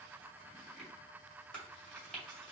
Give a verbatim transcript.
(no speech)